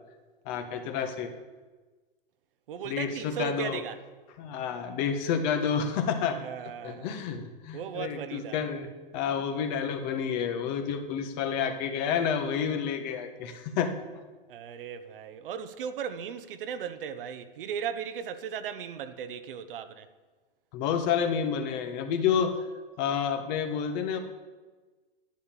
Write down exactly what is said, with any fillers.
हाँ, कचरा से वो बोलता है डेढ़ तीन सौ सौ का दो। रुपया देगा। हाँ, डेढ़ सौ का दो। हाँ, वो बहुत अरे फनी था। उसका, हाँ वो भी डायलॉग बनी है, वो जो पुलिस वाले आके गया ना वही लेके आके। अरे भाई, और उसके ऊपर मीम्स कितने बनते हैं भाई, फिर हेरा फेरी के सबसे ज्यादा मीम बनते हैं, देखे हो तो आपने। बहुत सारे मीम बने हैं अभी जो, आ, अपने बोलते ना,